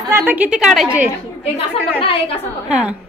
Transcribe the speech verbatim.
आता किती काढायचे? एक असा पकडा, एक असा. हा